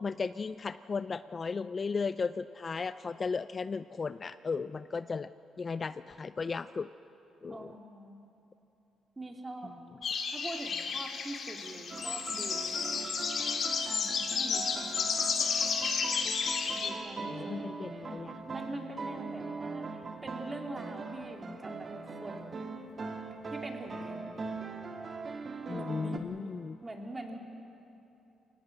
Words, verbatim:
มันจะยิ่งคัดคนแบบน้อยลงเรื่อยๆจนสุดท้ายอะเขาจะเหลือแค่หนึ่งคนอ่ะเออมันก็จะยังไงด่านสุดท้ายก็ยากสุดเออ๋ออนี่ชอบถ้าพูดถึงชอบที่สุดเลยชอบดูอ่าให้ดูแฟนดูแฟนอืมมันเป็นเกมระยะมันมันเป็นแนวแบบว่าเป็นเรื่องราวที่เหมือนกับแบบคนที่เป็นหุ่นยนต์หลอืงดีมเหมือนเหมือน